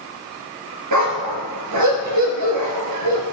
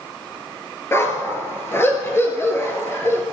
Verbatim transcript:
(no speech)